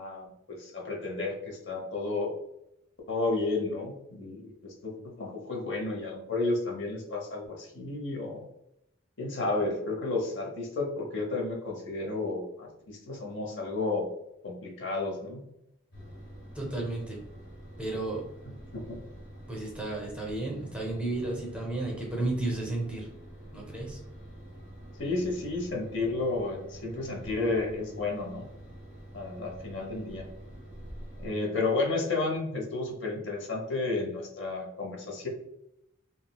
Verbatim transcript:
pues a pretender que está todo, todo bien, ¿no? Y pues esto pues, tampoco es bueno, y a lo mejor a ellos también les pasa algo así, o quién sabe. Creo que los artistas, porque yo también me considero artista, somos algo complicados, ¿no? Totalmente. Pero pues está, está bien, está bien vivir así también, hay que permitirse sentir, ¿no crees? Sí, sí, sí, sentirlo, siempre sentir eh, es bueno, ¿no? Al, al final del día. Eh, pero bueno, Esteban, estuvo súper interesante nuestra conversación.